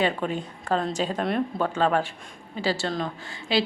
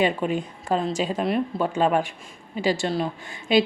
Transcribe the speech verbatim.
Share করি, কারণ যেহেতু আমি বট লাভার, এটার জন্য। এই